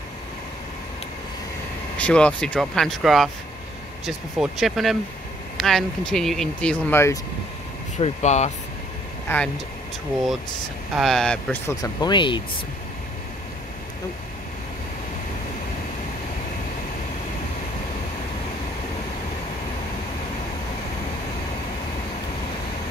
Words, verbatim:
She will obviously drop pantograph just before Chippenham and continue in diesel mode through Bath and towards uh, Bristol Temple Meads. Oh.